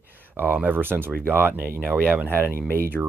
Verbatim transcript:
um, ever since we've gotten it. You know, we haven't had any major